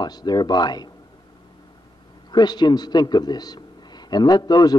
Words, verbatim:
us thereby. Christians, think of this, and let those